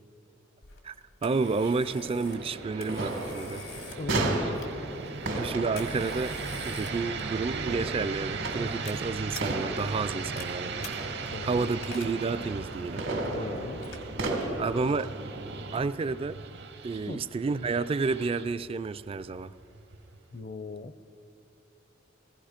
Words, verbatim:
Ama, ama bak şimdi sana müthiş bir önerim var bu konuda. Şimdi Ankara'da bu durum geçerli. Yani. Trafikten az insan var, daha az insan var. Havada dileği daha temiz diyelim. Abi ama Ankara'da e, istediğin hayata göre bir yerde yaşayamıyorsun her zaman. Yo.